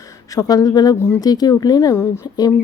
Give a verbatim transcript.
সকালবেলা ঘুম থেকে উঠলেই না এম